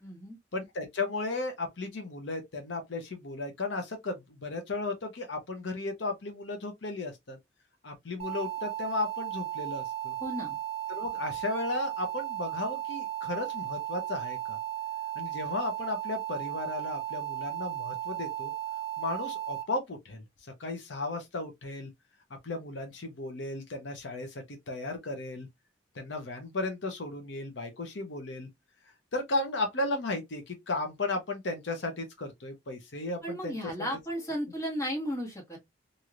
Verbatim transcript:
हं, हं. पण त्याच्यामुळे आपली जी मुलं आहेत त्यांना आपल्याशी बोलाय कारण असं क बऱ्याच वेळा होतं, की आपण घरी येतो आपली मुलं झोपलेली असतात. आपली मुलं उठतात तेव्हा आपण झोपलेलो असतो. हो ना. तर मग अशा वेळेला आपण बघावं, की खरंच महत्वाचं आहे का? आणि जेव्हा आपण आपल्या परिवाराला, आपल्या मुलांना महत्त्व देतो, माणूस आपोआप उठेल. सकाळी सहा वाजता उठेल, आपल्या मुलांशी बोलेल, त्यांना शाळेसाठी तयार करेल, त्यांना व्हॅनपर्यंत सोडून येईल, बायकोशी बोलेल. तर कारण आपल्याला माहिती आहे, की काम पण आपण त्यांच्यासाठीच करतोय, पैसेही पण आपण मग ह्याला त्यांच्यासाठीच आपण करतोय. संतुलन नाही म्हणू शकत.